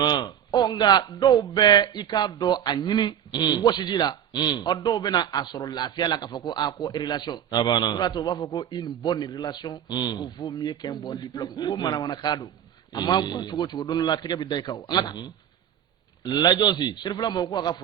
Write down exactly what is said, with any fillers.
o nga do be ika do anyini woshiji la o do be na asoro lafia la ka foko a ko relation abana to to ba foko une bonne relation ko vaut mieux qu'un bon diplôme ko mana wana kado ama ko chugo chugo don la tege bi dai kaw ngata la josi shirfula mo ko ka